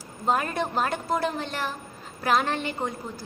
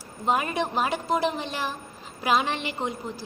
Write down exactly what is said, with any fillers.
వాడడం వాడకపోవడం వల్ల ప్రాణాలనే కోల్పోతుంది.